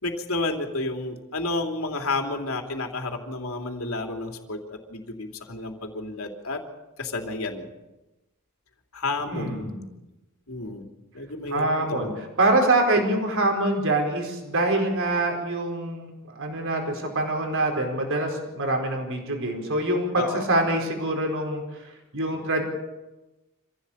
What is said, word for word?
Next naman, ito yung ano ang mga hamon na kinakaharap ng mga manlalaro ng sport at video game sa kanilang pag-unlad at kasanayan? Hamon, Hmm. hmm, medyo mahirap 'to, ah. Hamon. Para sa'kin yung hamon diyan is dahil nga yung ano natin, sa panahon natin madalas marami ng video game. So yung Oo. pagsasanay siguro nung yung trad